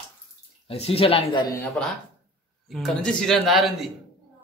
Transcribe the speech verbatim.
అది శ్రీశైలానికి దారి చెప్పరా, ఇక్కడ నుంచి శ్రీశైలం దారి ఉంది.